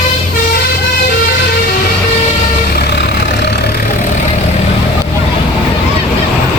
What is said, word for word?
(no speech)